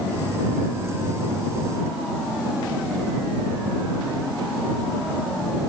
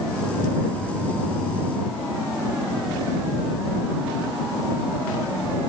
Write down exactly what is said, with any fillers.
(no speech)